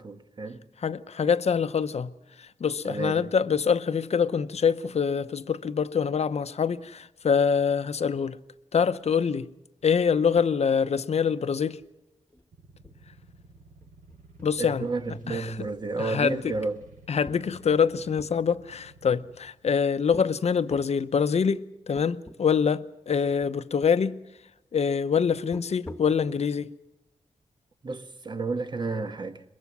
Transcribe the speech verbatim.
طول، فاهم؟ حاجة حاجات سهلة خالص اهو. بص احنا تمام. هنبدأ بسؤال خفيف كده، كنت شايفه في في سبورك البارتي وانا بلعب مع اصحابي، فهسأله لك. تعرف تقول لي ايه هي اللغة ال- الرسمية للبرازيل؟ بص يا عم، اللغة الرسمية للبرازيل، اه دي هديك اختيارات. هديك اختيارات عشان هي صعبة. طيب، آه، اللغة الرسمية للبرازيل برازيلي تمام، ولا آه، برتغالي، آه، ولا فرنسي، ولا انجليزي؟ بص انا اقول لك انا حاجة،